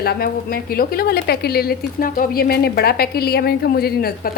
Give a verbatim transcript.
मैं वो मैं किलो किलो वाले पैकेट ले लेती थी ना, तो अब ये मैंने बड़ा पैकेट लिया। मैंने कहा मुझे नहीं पता